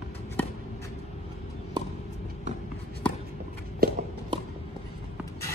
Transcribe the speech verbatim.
(no speech)